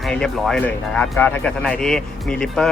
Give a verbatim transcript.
ให้เรียบร้อยเลยนะครับก็ถ้าเกิดท่านไหนที่มีลิปเปอร์